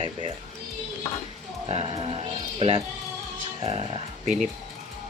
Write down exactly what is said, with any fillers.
driver. Uh, flat uh, Philip